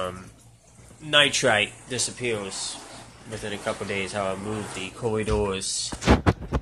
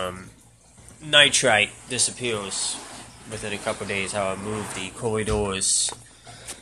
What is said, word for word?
um, nitrite disappears within a couple days, how I move the corridors